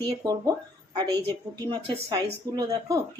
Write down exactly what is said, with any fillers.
দিয়ে করব। আর এই যে পুঁটি মাছের সাইজগুলো দেখো